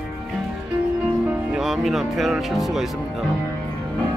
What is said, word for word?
영암이나 피아노를 칠 수가 있습니다.